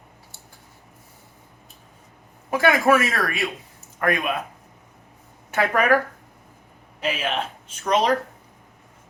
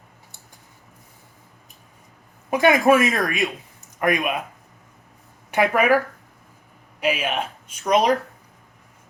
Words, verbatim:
What kind of coordinator are you? Are you a typewriter? A uh, scroller?